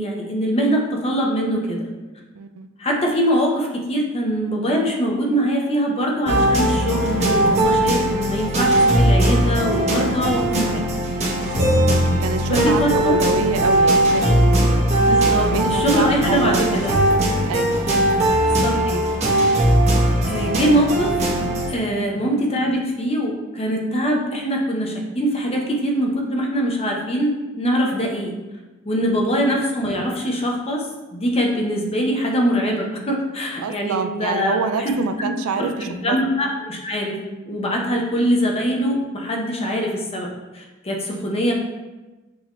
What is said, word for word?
يعني إن المهنة بتتطلب منّه كده. إمم. حتى في مواقف كتير كان بابايا مش موجود معايا فيها برضه علشان الشغل وهو شايف إن ما ينفعش أسيب العيلة وبرضه وكل حاجة. كان الشغل ففي عنده فترة أولوية أوي يعني شايف إن بالضبط، المهنة الشغل أهم حاجة بعد أولوية. كده. أيوه. بالضبط كده. آآ جه موقف آآ مامتي تعبت فيه وكان التعب إحنا كنا شاكين في حاجات كتير من كتر ما إحنا مش عارفين نعرف ده إيه، وإن بابايا نَفْسه ما يعرفش يشخّص، دي كانت بالنسبة لي حاجة مرعبة. يعني أصلًا! ده يعني هو نَفْسه ما كانش عارف يشخّصه؟ مش عارف، وبعتها لكل زمايله ما حدش عارف السبب، كانت سخونية